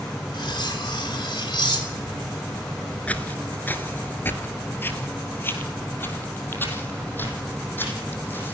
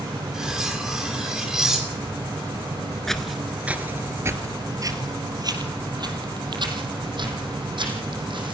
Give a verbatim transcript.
(no speech)